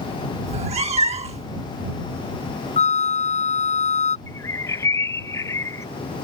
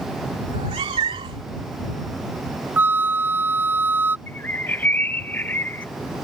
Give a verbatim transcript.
(no speech)